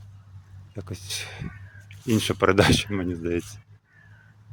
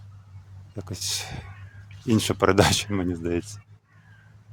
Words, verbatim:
якось інша передача, мені здається.